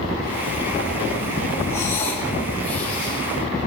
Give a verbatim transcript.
(no speech)